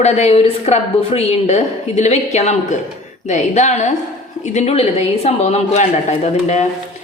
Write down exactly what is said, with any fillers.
ഇവിടെ ഒരു scrub free ഉണ്ട്, ഇതിൽ വെക്കാം നമുക്ക്. ഇതാണ് ഇതിൻ്റെ ഉള്ളിൽ ഈ സംഭവം നമുക്ക് വേണ്ട കേട്ടോ. ഇത് അതിൻ്റെ